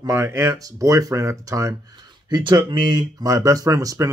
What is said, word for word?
my aunt's boyfriend at the time, he took me, my best friend was spending